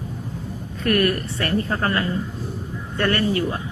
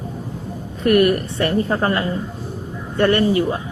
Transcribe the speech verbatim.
คือแสงที่เขากำลังจะเล่นอยู่อ่ะ